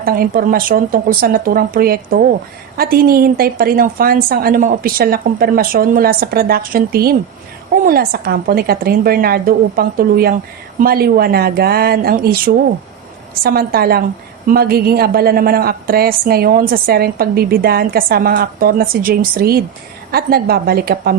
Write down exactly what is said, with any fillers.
ang impormasyon tungkol sa naturang proyekto at hinihintay pa rin ng fans ang anumang opisyal na kumpirmasyon mula sa production team o mula sa kampo ni Catherine Bernardo upang tuluyang maliwanagan ang issue. Samantalang magiging abala naman ang aktres ngayon sa seryeng Pagbibidahan kasama ang aktor na si James Reid at nagbabalik ka pa